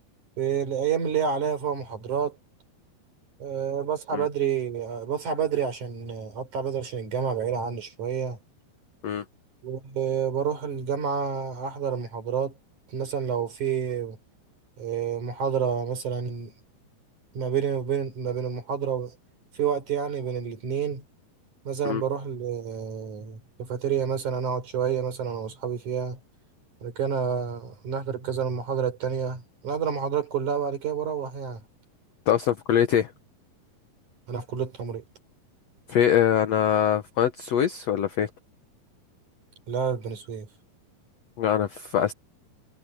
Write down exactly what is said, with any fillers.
في الأيام اللي هي عليها فيها محاضرات أه بصحى مم. بدري، آه، بصحى بدري عشان أقطع بدري عشان الجامعة بعيدة عني شوية. مم. وبروح الجامعة أحضر المحاضرات. مثلا لو في آه، محاضرة مثلا ما بين وبين ما بين المحاضرة في وقت يعني بين الاتنين، مثلا مم. بروح الكافيتيريا مثلا أقعد شوية مثلا أنا وأصحابي فيها. بعد كده أنا- نحضر كذا المحاضرة التانية، نحضر المحاضرات كلها بعد كده بروح يعني. انت اصلا في كلية ايه؟ أنا في كلية تمريض. في اه انا في قناة السويس ولا فين؟ لا، في بني سويف. لا انا في